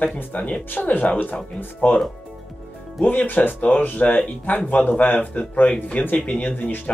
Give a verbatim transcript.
w takim stanie przeleżały całkiem sporo. Głównie przez to, że i tak władowałem w ten projekt więcej pieniędzy niż chciałem